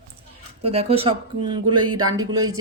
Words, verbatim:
তো দেখো সবগুলো এই ডান্ডিগুলো এই যে